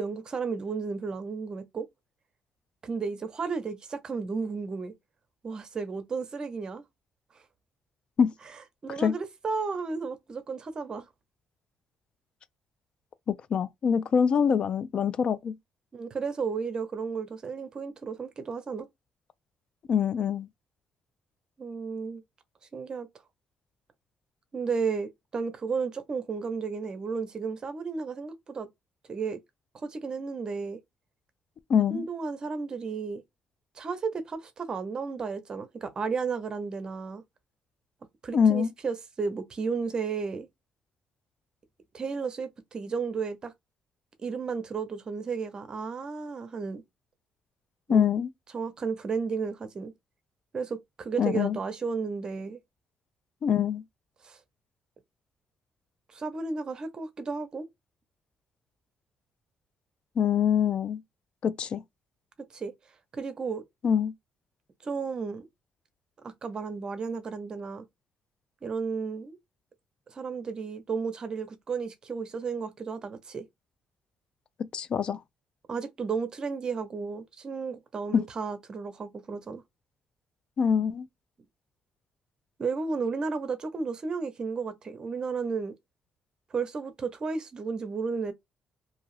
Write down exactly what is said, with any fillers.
영국 사람이 누군지는 별로 안 궁금했고. 근데 이제 화를 내기 시작하면 너무 궁금해. 와, 진짜 이거 어떤 쓰레기냐? 누가 그래. 그랬어? 하면서 막 무조건 찾아봐. 그렇구나. 근데 그런 사람들 많, 많더라고. 음, 그래서 오히려 그런 걸 더 셀링 포인트로 삼기도 하잖아. 응, 응. 음, 신기하다. 근데 난 그거는 조금 공감되긴 해. 물론 지금 사브리나가 생각보다 되게 커지긴 했는데 응, 한동안 사람들이 차세대 팝스타가 안 나온다 했잖아. 그러니까 아리아나 그란데나 막 브리트니 응, 스피어스, 뭐 비욘세, 테일러 스위프트 이 정도의 딱 이름만 들어도 전 세계가 아 하는 응, 정확한 브랜딩을 가진. 그래서 그게 응, 되게 나도 응, 아쉬웠는데 응. 사브리나가 할 것 같기도 하고. 음, 그치. 그치? 그리고 응, 좀 아까 말한 뭐 아리아나 그란데나 이런 사람들이 너무 자리를 굳건히 지키고 있어서인 것 같기도 하다. 그치? 그치, 맞아. 아직도 너무 트렌디하고 신곡 나오면 다 들으러 가고 그러잖아. 응, 외국은 우리나라보다 조금 더 수명이 긴 것 같아. 우리나라는 벌써부터 트와이스 누군지 모르는